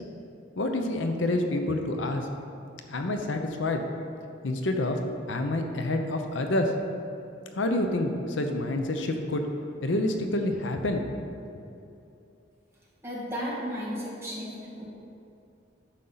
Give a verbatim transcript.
What if we encourage people to ask, am I satisfied? Instead of, am I ahead of others? How do you think such mindset shift could realistically happen? Uh, that mindset shift